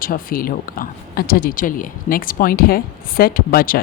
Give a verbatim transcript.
अच्छा फील होगा। अच्छा जी, चलिए नेक्स्ट पॉइंट है सेट बजट।